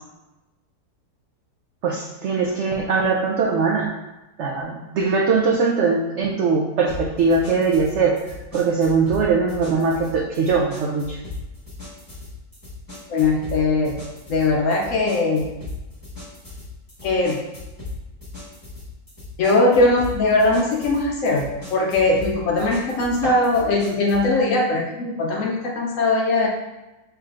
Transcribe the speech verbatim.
Pues tienes que hablar con tu hermana. Ah, dime tú entonces en tu, en tu perspectiva qué debería ser, porque según tú eres mejor mamá que, tú- que yo, mejor dicho. Bueno, este, de verdad que, que yo, yo de verdad no sé qué más hacer, porque mi papá también está cansado, él, él no te lo dirá, pero es que mi papá también está cansado ya